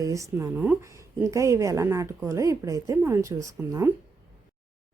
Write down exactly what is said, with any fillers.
వేస్తున్నాను. ఇంకా ఇవి ఎలా నాటుకోవాలో ఇప్పుడైతే మనం చూసుకుందాం.